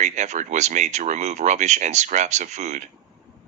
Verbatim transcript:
Great effort was made to remove rubbish and scraps of food.